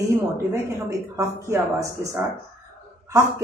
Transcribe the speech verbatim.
यही मोटिव है कि हम एक हक की आवाज़ के साथ हक